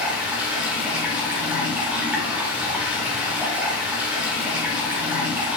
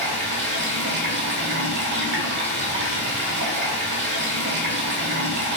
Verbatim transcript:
(no speech)